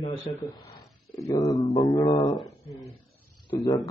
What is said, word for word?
ਨਾਸ਼ਕ ਬੰਗਣਾ ਤੇ ਜੱਗ